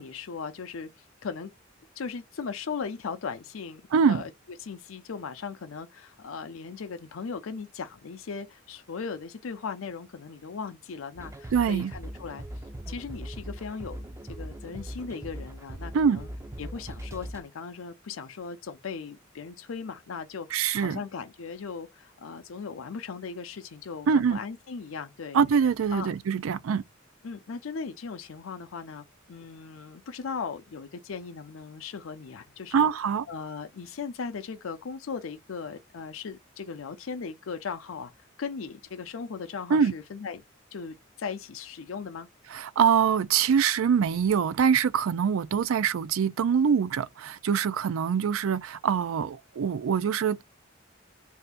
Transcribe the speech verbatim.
你说啊，就是可能就是这么收了一条短信，嗯。呃，这个信息就马上可能，呃，连这个你朋友跟你讲的一些所有的一些对话内容，可能你都忘记了。那可以对。看得出来，其实你是一个非常有这个责任心的一个人啊。那可能嗯。也不想说，像你刚刚说的，不想说总被别人催嘛，那就好是。像感觉就呃总有完不成的一个事情，就嗯嗯。很不安心一样。哦，对，对对对对对，啊。就是这样，嗯。嗯，那针对你这种情况的话呢，嗯，不知道有一个建议能不能适合你啊？就哦，是，好。呃，你现在的这个工作的一个呃，是这个聊天的一个账号啊，跟你这个生活的账号嗯。是分在就是在一起使用的吗？哦，其实没有，但是可能我都在手机登录着，就是可能就是，呃，我我就是